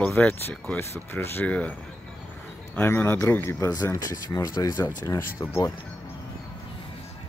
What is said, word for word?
veće koje su preživjeli. Ajmo na drugi bazenčić, možda izađe nešto bolje.